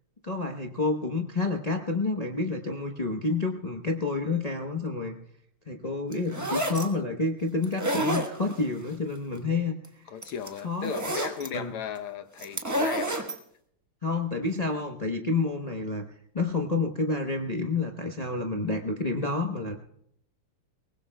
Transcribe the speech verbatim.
Có vài thầy cô cũng khá là cá tính á, bạn biết là trong môi trường kiến trúc, ừm, cái tôi nó cao á, xong rồi thầy cô ý là cũng khó mà là cái cái tính cách cũng khó chiều nữa, cho nên mình thấy, a, Có chiều à? Tức khó. là vẽ không đẹp Ừ. và thầy kiểu này à? Hông, tại biết sao hông? Tại vì cái môn này là nó không có một cái ba rem điểm là tại sao là mình đạt được cái điểm đó, mà là